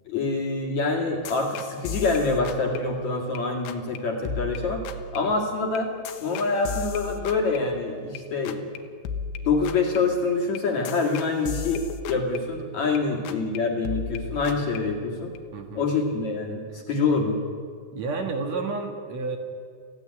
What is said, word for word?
Eee, yani artık sıkıcı gelmeye başlar bir noktadan sonra aynı bunu tekrar tekrar yaşamak. Ama aslında da normal hayatımızda da böyle yani işte dokuz beş çalıştığını düşünsene, her gün aynı işi yapıyorsun, aynı yerde yemek yiyorsun, aynı şeyleri yapıyorsun. Hı hı. O şekilde yani sıkıcı olur mu? Yani o zaman e,